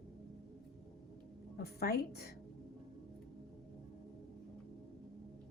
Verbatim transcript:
a fight,